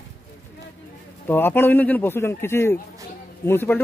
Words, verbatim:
तो आपण इन जेन बसुचन किसी म्युनिसिपालिटी